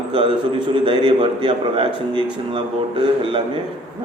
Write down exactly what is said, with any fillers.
அதை சொல்லி சொல்லி தைரியப்படுத்தி அப்புறம் வேக்சின் கீக்சின்லாம் போட்டு எல்லாமே